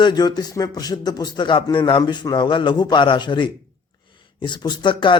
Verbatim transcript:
ज्योतिष में प्रसिद्ध पुस्तक आपने नाम भी सुना होगा लघु पराशरी। इस पुस्तक का